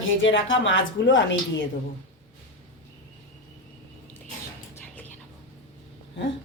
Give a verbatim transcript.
ভেজে রাখা মাছগুলো আমি দিয়ে দেবো। হ্যাঁ।